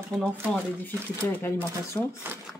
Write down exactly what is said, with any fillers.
ton enfant a des difficultés avec l'alimentation,